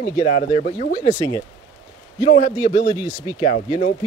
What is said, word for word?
to get out of there, but you're witnessing it. You don't have the ability to speak out. You know,